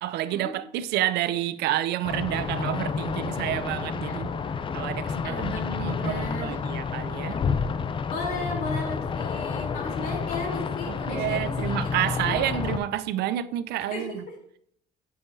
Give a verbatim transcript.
Apalagi dapat tips ya dari Kak Alia meredakan overthinking saya banget. Jadi kalau ada kesempatan kita ngobrol-ngobrol lagi ya Kak Alia. Boleh, boleh Lutfi. Makasih banyak ya Lutfi. Ya, terima kasih sayang, terima kasih banyak nih Kak Alia.